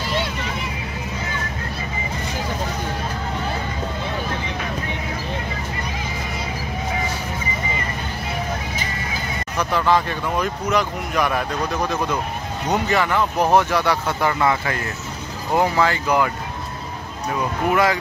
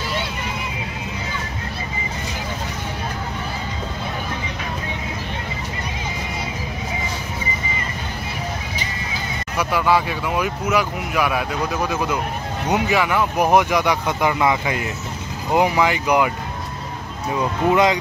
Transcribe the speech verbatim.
खतरनाक एकदम, अभी पूरा घूम जा रहा है। देखो देखो देखो देखो घूम गया ना, बहुत ज्यादा खतरनाक है ये। ओ माय गॉड, देखो पूरा